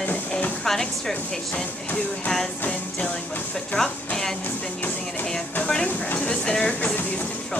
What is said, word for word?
A chronic stroke patient who has been dealing with foot drop and has been using an A F O. According to the Center for Disease Control,